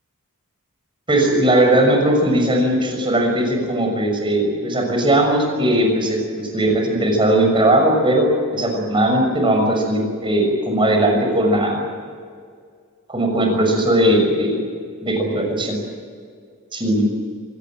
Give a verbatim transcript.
Pues la verdad no profundizan mucho, solamente dicen como pues, eh, pues apreciamos que pues, est- estuvieras interesado en el trabajo, pero desafortunadamente no vamos a seguir eh, como adelante con la, como con el proceso de, de, de contratación. Sí,